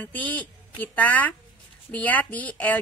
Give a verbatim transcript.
Nanti kita lihat di L